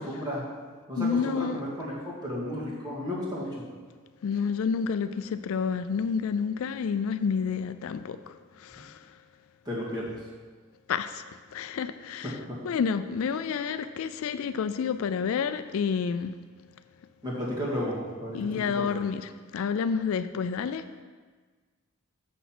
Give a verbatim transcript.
acostumbra, no se acostumbra no. a comer conejo, pero es muy rico, a mí me gusta mucho. No, yo nunca lo quise probar, nunca, nunca, y no es mi idea tampoco. Te lo pierdes. Paso. Bueno, me voy a ver qué serie consigo para ver y... Me platicas luego. Y a dormir. Hablamos después, dale.